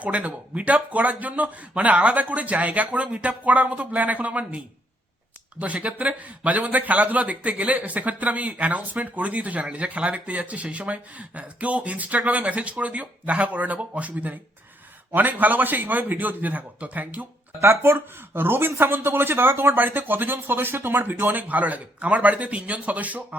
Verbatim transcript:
করে নেব। Meet up করার জন্য মানে আলাদা করে জায়গা করে মিট আপ করার মতো প্ল্যান এখন আমার নেই। তো সেক্ষেত্রে মাঝে মধ্যে খেলাধুলা দেখতে গেলে সেক্ষেত্রে আমি অ্যানাউন্সমেন্ট করে দিই তো চ্যানেলে যে খেলা দেখতে যাচ্ছি, সেই সময় কেউ ইনস্টাগ্রামে মেসেজ করে দিও, দেখা করে নেবো, অসুবিধা নেই। অনেক ভালোবাসে, এইভাবে ভিডিও দিতে থাকো, তো থ্যাংক ইউ। তারপর রবিন সামন্ত বলেছে, দাদা তোমার বাড়িতে কতজন সদস্য, তোমার ভিডিও অনেক ভালো লাগে। আমার বাড়িতে তিনজন সদস্য।